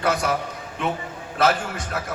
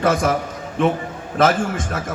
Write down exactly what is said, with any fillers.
का जो राजीव मिश्रा का